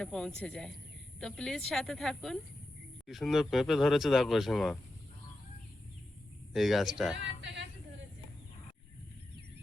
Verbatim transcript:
পৌঁছে যায়। তো প্লিজ সাথে থাকুন। কি সুন্দর পেঁপে ধরেছে দেখো মা এই গাছটা।